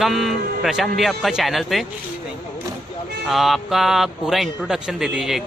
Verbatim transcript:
हम प्रशांत भी आपका चैनल पे, आपका पूरा इंट्रोडक्शन दे दीजिए।